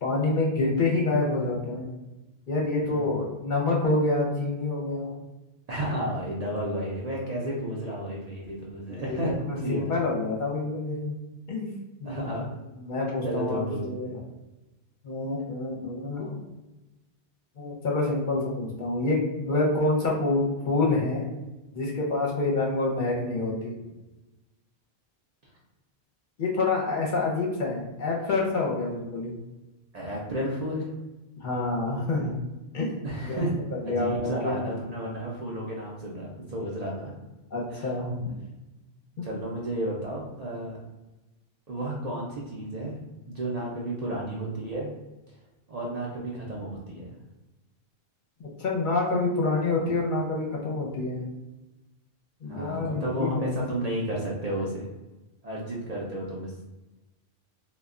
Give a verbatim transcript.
पानी में गिरते ही गायब हो जाता है। यार ये तो नमक हो गया, चीनी हो गया। हाँ भाई नमक भाई, मैं कैसे पूछ रहा हूँ भाई फ्री थी ये तुमसे। तो प्लीज। सिंपल हो गया था बिल्कुल ये। हाँ, मैं पूछता चलो हूँ तुम पूछो। आपसे। चलो सिंपल से पूछता हूँ, ये वह कौन सा फू- फूल है जिसके पास कोई रंग और महक नहीं होती। ये थोड़ा ऐसा अजीब सा है, एब्सर्ड सा हो गया बिल्कुल ही। अप्रैल फूल। हाँ। गैस तो कर लिया अजीब आपने सा रहा मतलब। ना तुमने, वरना मैं फूलों के नाम सुन रहा सोच रहा था। अच्छा। चलो मुझे ये बताओ, अ, वह कौन सी चीज़ है जो ना कभी पुरानी होती है और ना कभी खत्म होती है। अच्छा, ना कभी पुरानी होती है और ना कभी खत्म होती है। हाँ यार मतलब वो ये कौन हमेशा सी तुम नहीं चीज कर है। सकते हो उसे, अर्जित करते हो तुम इस